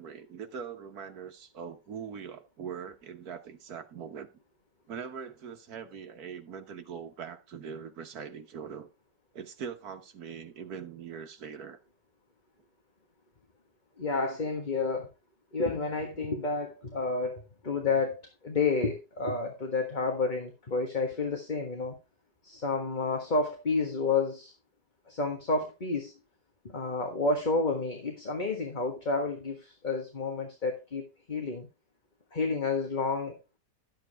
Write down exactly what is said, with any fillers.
brain, little reminders of who we are- were in that exact moment. Whenever it feels heavy, I mentally go back to the residing photo. It still calms me even years later. Yeah, same here. Even when I think back uh, to that day, uh, to that harbor in Croatia, I feel the same. You know, some uh, soft peace was some soft peace uh, wash over me. It's amazing how travel gives us moments that keep healing, healing us long